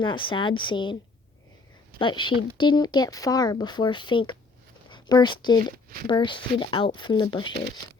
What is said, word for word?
that sad scene. But she didn't get far before Fink bursted, bursted out from the bushes.